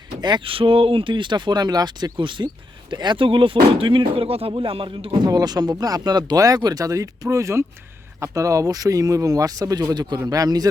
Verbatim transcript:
একশো উনত্রিশটা ফোন আমি লাস্ট চেক করছি। তো এতগুলো ফোনে দুই মিনিট করে কথা বলে আমার কিন্তু কথা বলা সম্ভব না। আপনারা দয়া করে যাদের ইট প্রয়োজন আপনারা অবশ্যই ইমো এবং হোয়াটসঅ্যাপে যোগাযোগ করবেন ভাই। আমি নিজের